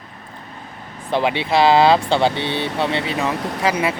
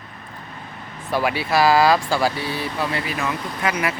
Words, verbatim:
สวัสดีครับสวัสดีพ่อแม่พี่น้องทุกท่านนะครับ